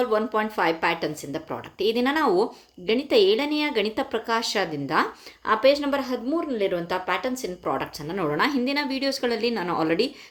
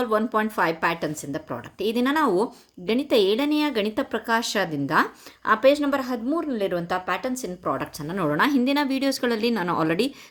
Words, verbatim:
One point five patterns in the product. ಈ ದಿನ ನಾವು ಗಣಿತ ಏಳನೆಯ ಗಣಿತ ಪ್ರಕಾಶದಿಂದ ಆ ಪೇಜ್ ನಂಬರ್ ಹದಿಮೂರನಲ್ಲಿರುವಂಥ ಪ್ಯಾಟರ್ನ್ಸ್ ಇನ್ ಪ್ರಾಡಕ್ಟ್ಸನ್ನು ನೋಡೋಣ. ಹಿಂದಿನ ವೀಡಿಯೋಸ್ಗಳಲ್ಲಿ ನಾನು ಆಲ್ರೆಡಿ